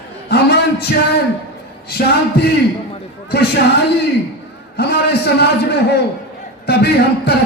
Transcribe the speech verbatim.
अमन, चैन, शांति, खुशहाली हमारे समाज में हो, तभी हम तरक्की